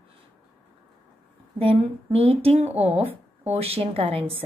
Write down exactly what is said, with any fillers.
Then meeting of ocean currents.